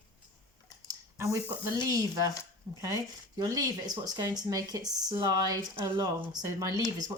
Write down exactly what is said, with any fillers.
And we've got the lever, okay? Your lever is what's going to make it slide along. So my lever is what